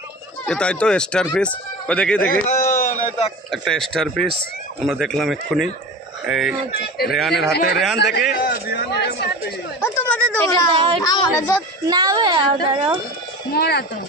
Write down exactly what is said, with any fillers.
তাই তো star fish ওই দেখি দেখি একটা স্টার ফিশ আমরা দেখলাম এক্ষুনি এই রেহানের হাতে। রেহান দেখি